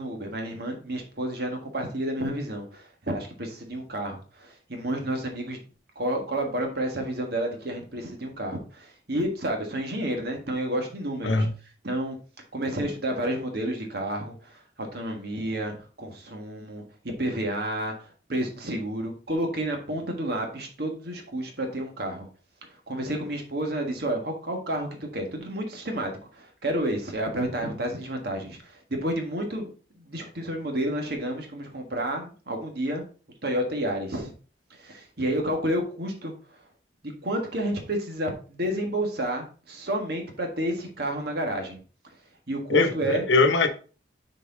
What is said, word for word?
Uber, mas minha, irmã, minha esposa já não compartilha da mesma visão. Ela acha que precisa de um carro. E muitos dos nossos amigos col colaboram para essa visão dela de que a gente precisa de um carro. E, sabe, eu sou engenheiro, né? Então eu gosto de números. É. Então, comecei a estudar vários modelos de carro, autonomia, consumo, I P V A, preço de seguro. Coloquei na ponta do lápis todos os custos para ter um carro. Conversei com minha esposa, ela disse, olha, qual, qual carro que tu quer? Tudo muito sistemático. Quero esse, aproveitar vantagens e desvantagens. Depois de muito discutir sobre o modelo, nós chegamos que vamos comprar, algum dia, o Toyota Yaris. E aí eu calculei o custo de quanto que a gente precisa desembolsar somente para ter esse carro na garagem. E o custo eu, é... Eu imagino...